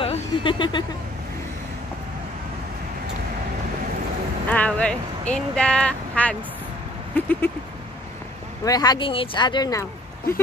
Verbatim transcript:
Ah, we're in the hugs. We're hugging each other now.